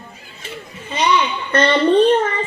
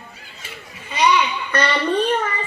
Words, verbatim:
হ্যাঁ, আমিও